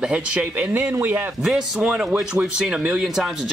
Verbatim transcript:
the head shape. And then we have this one, which we've seen a million times.